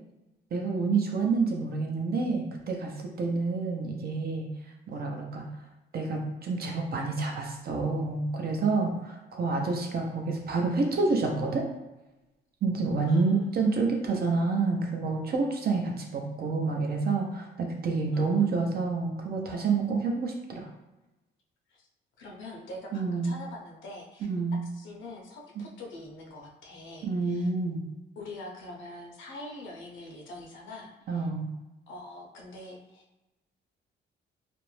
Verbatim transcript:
내가 운이 좋았는지 모르겠는데 그때 갔을 때는 이게 뭐라 그럴까? 내가 좀 제법 많이 잡았어. 그래서 그 아저씨가 거기서 바로 회쳐 주셨거든? 근데 완전 쫄깃하잖아. 그거 초고추장에 같이 먹고 막 이래서 나 그때 너무 좋아서 그거 다시 한번 꼭 해보고 싶더라. 그러면 내가 방금 음, 찾아봤는데 음, 낚시는 서귀포 쪽에 있는 것 같아. 음, 우리가 그러면 사 일 여행을 예정이잖아. 어, 어, 근데